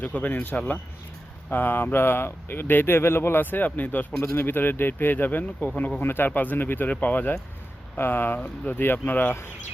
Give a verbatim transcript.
করবেন ইনশাআল্লাহ। আমরা ডেটও অ্যাভেলেবল আছে, আপনি দশ পনেরো দিনের ভিতরে ডেট পেয়ে যাবেন, কখনো কখনো চার পাঁচ দিনের ভিতরে পাওয়া যায়। যদি আপনারা